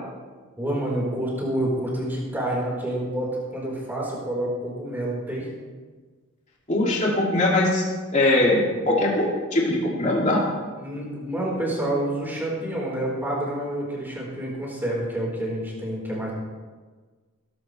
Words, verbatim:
Pô, mano, eu curto, eu curto de carne, que aí eu boto, quando eu faço, eu coloco cogumelo, tem? Puxa, cogumelo, mas é, qualquer co- tipo de cogumelo dá? Hum, Mano, o pessoal usa o champignon, né? O padrão é o- aquele champignon em conserva, que é o que a gente tem, que é mais